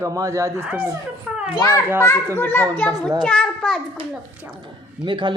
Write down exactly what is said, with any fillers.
माझ्या आधीच तुम्ही माझ्या आधी तुम्ही खाऊन बसला. चार पाच गुलाबजामुन मी खाल्ले.